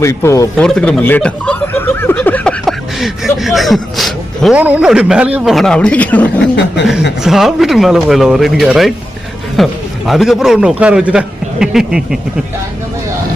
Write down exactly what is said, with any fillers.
இப்போ போறதுக்கு நம்ம லேட்டா போனோன்னு அப்படி மேலேயே போகணும் அப்படி சாப்பிட்டுட்டு மேலே போயிடலாம் ஒரு இன்னைக்கு ரைட். அதுக்கப்புறம் ஒன்று உட்கார வச்சுட்டா